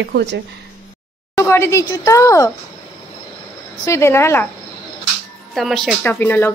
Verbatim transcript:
देखुचे कर दीचु तो सुई देना है तमर सेट पिन लग